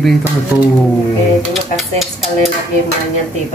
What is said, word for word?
Dito na to. Okay, di makasya eskalera kay mga nyanti.